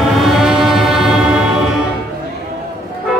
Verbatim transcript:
(no speech)